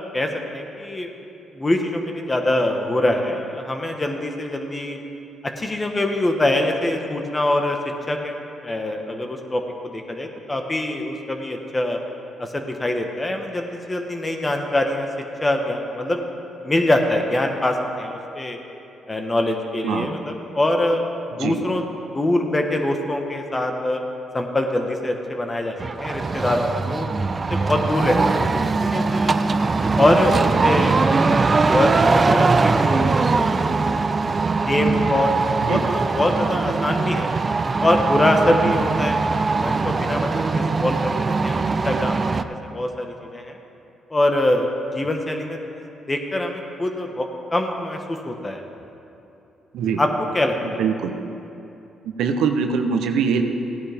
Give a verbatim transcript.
कह सकते हैं कि बुरी चीज़ों पे भी ज़्यादा हो रहा है। हमें जल्दी से जल्दी अच्छी चीज़ों पे भी होता है, जैसे सूचना और शिक्षा के अ, अगर उस टॉपिक को देखा जाए तो काफ़ी उसका भी अच्छा असर दिखाई देता है। हमें जल्दी से जल्दी नई जानकारियाँ, शिक्षा, ज्ञान मतलब मिल जाता है, ज्ञान पा सकते हैं उसपे अ, नॉलेज के लिए हाँ। मतलब और जी। दूसरों दूर बैठे दोस्तों के साथ संपर्क जल्दी से अच्छे बनाए जा सकते हैं, रिश्तेदारों के जो हमसे बहुत दूर रहते हैं। तो इस वजह से और जैसे यह समझना कि जो गेम और बहुत मतलब बहुत ज़्यादा आसान भी है और बुरा असर भी होता है। मन को बिना मतलब के स्क्रॉल करते रहते हैं, इंस्टाग्राम में जैसे बहुत सारी चीज़ें हैं और जीवन शैली में देखकर हमें खुद ब कम महसूस होता है। जी। आपको क्या लगता है? बिल्कुल। बिल्कुल, बिल्कुल मुझे भी ये